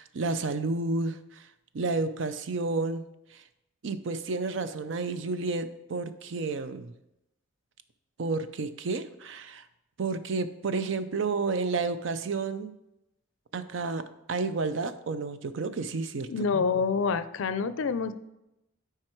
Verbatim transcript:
la salud, la educación. Y pues tienes razón ahí, Juliet, porque, porque ¿qué? Porque, por ejemplo, en la educación, acá hay igualdad o no, yo creo que sí, ¿cierto? No, acá no tenemos